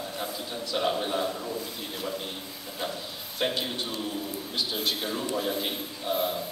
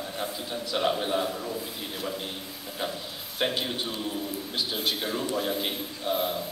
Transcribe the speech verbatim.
นะครับที่ท่านสละเวลามาร่วมพิธีในวันนี้นะครับ Thank you to Mister Chikaru Oyaki